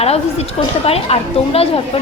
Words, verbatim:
তারাও ভিজিট করতে পারে। আর তোমরাও ঝটপট